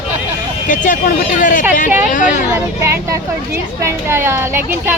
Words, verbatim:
ಕೆಚ್ಚ ಹಾಕೊಂಡು ಬಿಟ್ಟಿದ್ದಾರೆ ಪ್ಯಾಂಟ್ ಹಾಕೊಂಡು ಜೀನ್ಸ್ ಪ್ಯಾಂಟ್ ಲೆಗಿನ್ಸ್